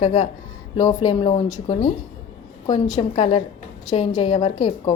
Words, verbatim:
చక్కగా లో ఫ్లేమ్లో ఉంచుకొని కొంచెం కలర్ చేంజ్ అయ్యే వరకు వేపుకోవాలి.